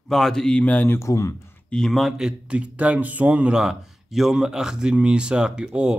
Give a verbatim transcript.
ba'de imanikum, iman ettikten sonra yevme ahzil misaki, o